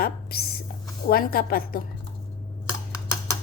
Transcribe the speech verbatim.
cups, one cup ato.